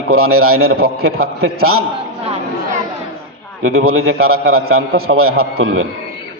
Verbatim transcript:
কোরআনের আইনের পক্ষে থাকতে চান? যদি বলি যে কারা কারা চান তো সবাই হাত তুলবেন।